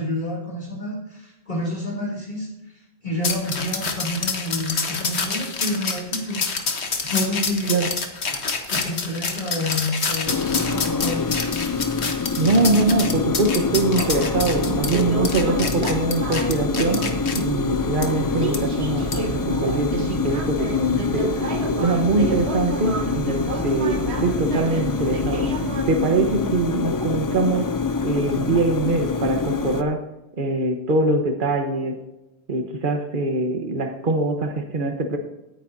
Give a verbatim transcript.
ayudar con, eso, con esos análisis y ya lo metíamos también en el documento. No sé si les interesa. No, no, no, por supuesto estoy interesado. También muchas gracias por tener en consideración y realmente en relación a los proyectos que era muy interesante y estoy totalmente interesado. ¿Te parece si nos comunicamos eh, vía email para concordar eh, todos los detalles, eh, quizás eh, la, cómo vas a gestionar este proyecto?